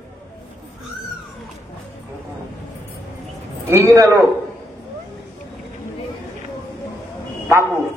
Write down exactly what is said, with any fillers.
ఈ నెలలో మాకు